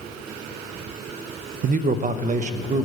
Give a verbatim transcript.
The Negro population grew